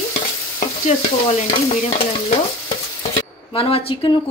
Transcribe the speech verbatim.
Cook చేసుకోవాలండి medium ఫ్లేమ్లో. మనం ఆ చికెన్